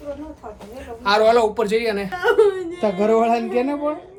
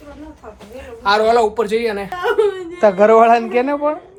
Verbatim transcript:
હારું હાલો ઉપર જઈએ ને તાર ઘરવાળાને કે ને પણ